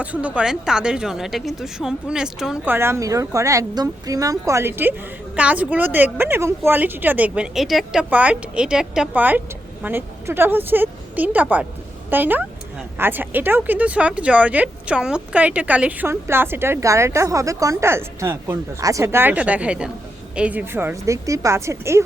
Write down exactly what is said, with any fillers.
পছন্দ করেন তাদের জন্য। এটা কিন্তু সম্পূর্ণ স্টোন করা, মিরর করা, একদম প্রিমিয়াম কোয়ালিটির। কাজগুলো দেখবেন এবং কোয়ালিটিটা দেখবেন। এটা একটা পার্ট, এটা একটা পার্ট, মানে টোটাল হচ্ছে তিনটা পার্ট, তাই না? আচ্ছা, এটাও কিন্তু সফট জর্জেট, চমৎকার এটা কালেকশন। প্লাস এটার গাড়াটা হবে কন্ট্রাস্ট। হ্যাঁ, কন্ট্রাস্ট। আচ্ছা, গাড়াটা দেখাই দেন। এই যে ভিউয়ার্স দেখতেই পাচ্ছেন, এই